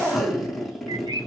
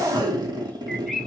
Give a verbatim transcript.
(no speech)